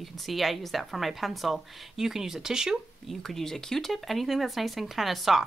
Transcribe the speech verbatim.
You can see I use that for my pencil. You can use a tissue, you could use a Q-tip, anything that's nice and kind of soft.